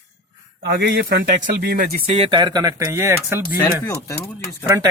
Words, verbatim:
आगे ये front axle beam है जिससे ये टायर कनेक्ट है, ये एक्सल बीम है, होता है ना फ्रंट